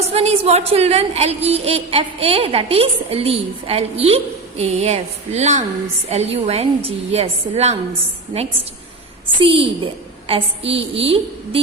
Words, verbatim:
First one is what, children? L E A F A, that is leaf. L E A F, lungs. L U N G S, lungs. Next, seed. S E E D.